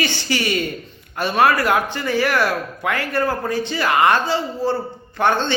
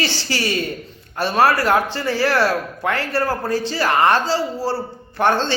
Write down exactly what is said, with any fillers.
அது மாட்டுக்கு அர்ச்சனையை பயங்கரமாக பண்ணிச்சு. அதை ஒரு பரத